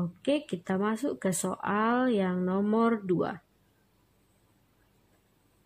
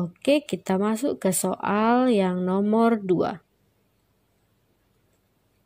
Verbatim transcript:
Oke, kita masuk ke soal yang nomor dua.